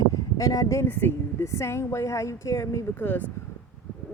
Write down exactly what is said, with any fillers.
And I didn't see you the same way how you carried me, because